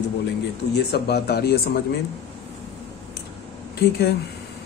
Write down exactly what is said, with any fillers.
बोलेंगे। तो ये सब बात आ रही है समझ में, ठीक है।